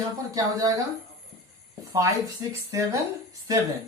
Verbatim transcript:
यहाँ पर क्या हो जाएगा फाइव सिक्स सेवन सेवन